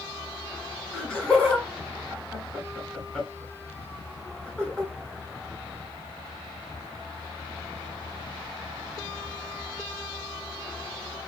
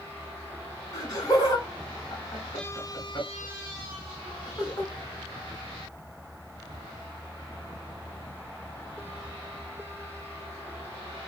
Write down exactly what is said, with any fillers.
(no speech)